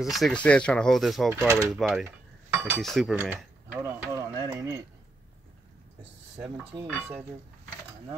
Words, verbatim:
This nigga said trying to hold this whole car with his body. Like he's Superman. Hold on, hold on, that ain't it. It's seventeen, Cedric. I know.